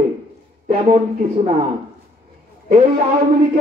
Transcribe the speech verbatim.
তেমন কিছু না। এই আওয়ামী লীগের